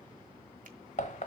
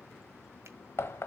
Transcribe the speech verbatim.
(no speech)